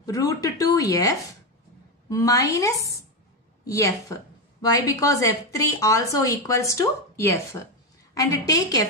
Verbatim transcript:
root two f minus f. Why? Because f three also equals to f. And take f